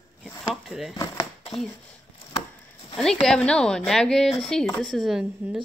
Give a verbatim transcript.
Can't talk today. Jesus. I think we have another one. Navigator of the Seas. This is a. This